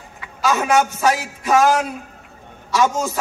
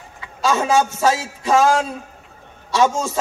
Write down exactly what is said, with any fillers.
Ahnaf Saeed Khan, Abu